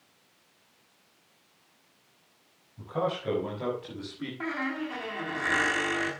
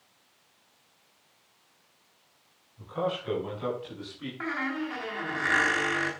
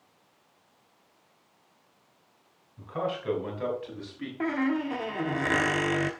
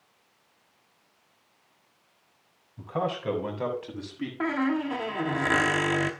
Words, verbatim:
Lukashka went up to the speaker.